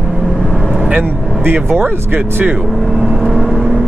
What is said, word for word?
And the Evora is good too.